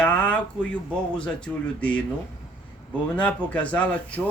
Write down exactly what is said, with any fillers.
Дякую Богу за цю людину, бо вона показала, що